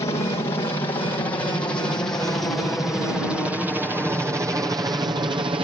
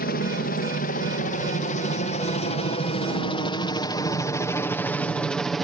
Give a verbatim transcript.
(no speech)